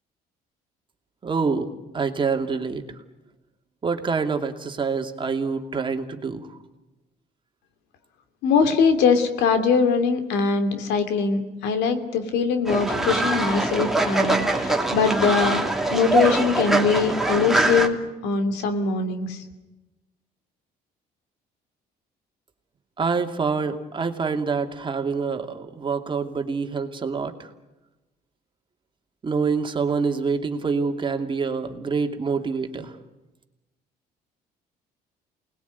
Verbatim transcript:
Oh, I can relate. What kind of exercise are you trying to do? Mostly just cardio running and cycling. I like the feeling of pushing myself more, but the motivation can be elusive on some mornings. I found I find that having a workout buddy helps a lot. Knowing someone is waiting for you can be a great motivator.